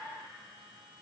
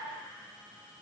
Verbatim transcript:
(no speech)